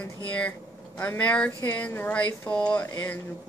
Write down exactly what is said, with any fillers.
here, American rifle and